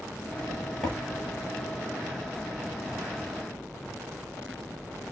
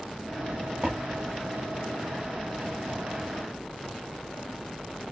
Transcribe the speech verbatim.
(no speech)